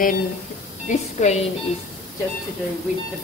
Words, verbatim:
Then this screen is just to do with the